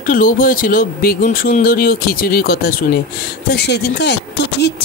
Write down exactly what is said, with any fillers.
একটু লোভ হয়েছিল বেগুন সুন্দরী ও খিচুড়ির কথা শুনে। তা সেদিনকার এত ভিড়